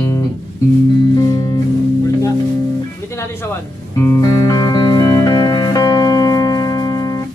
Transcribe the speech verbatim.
Word nga. Ulitin natin siya one.